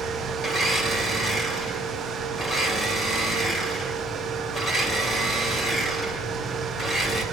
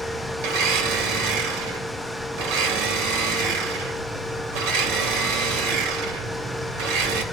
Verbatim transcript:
(no speech)